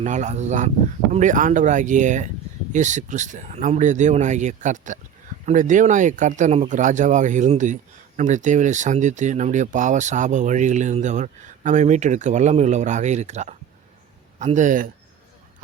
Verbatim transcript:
நாள் அதுதான் நம்முடைய ஆண்டவராகிய இயேசு கிறிஸ்து, நம்முடைய தேவனாகிய கர்த்தர். நம்முடைய தேவனாகிய கர்த்தர் நமக்கு ராஜாவாக இருந்து நம்முடைய தேவையை சந்தித்து நம்முடைய பாவ சாப வழிகளிலிருந்து அவர் நம்மை மீட்டெடுக்க வல்லமை உள்ளவராக இருக்கிறார். அந்த